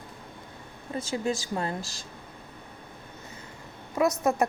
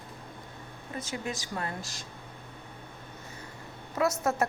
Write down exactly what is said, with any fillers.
Коротше, більш-менш. Просто так.